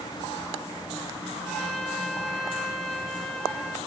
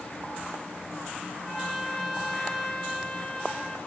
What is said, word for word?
(no speech)